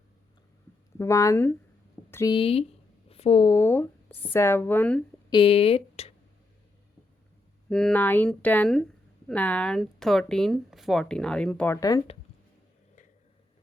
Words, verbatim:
one three four seven eight nine ten and thirteen fourteen are important.